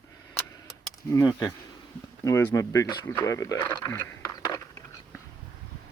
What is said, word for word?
Okay, where's my big screwdriver there?